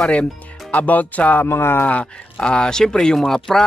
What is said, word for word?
pa rin about sa mga uh, siyempre yung mga pra